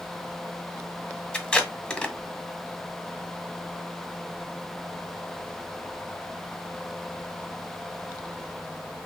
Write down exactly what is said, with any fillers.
(no speech)